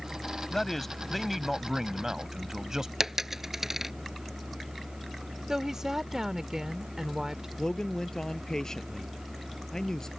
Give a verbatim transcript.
That is, they need not bring them out until just... So he sat down again and wiped. Logan went on patiently. I knew